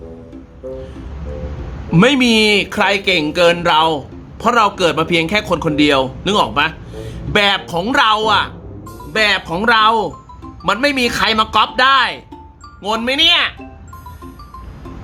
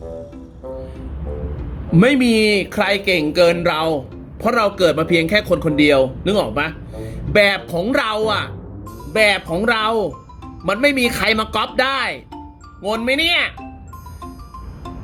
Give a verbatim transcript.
ไม่มีใครเก่งเกินเราเพราะเราเกิดมาเพียงแค่คนคนเดียวนึกออกไหมแบบของเราอ่ะแบบของเรามันไม่มีใครมาก๊อปได้งงไหมเนี่ย